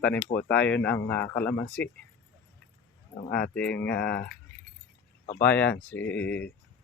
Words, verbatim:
tanim po tayo ng uh, kalamansi ng ating uh, kabayan si